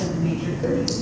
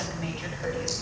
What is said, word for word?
major for you?